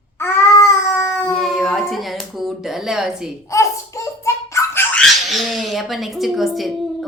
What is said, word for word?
വാച്ചി ഞാൻ കൂട്ട് അല്ലേ വാച്ചി? ഏ അപ്പൊ നെക്സ്റ്റ് ക്വസ്റ്റ്യൻ.